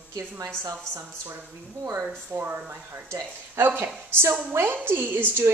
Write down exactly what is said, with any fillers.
give myself some sort of reward for my hard day. Okay, so Wendy is doing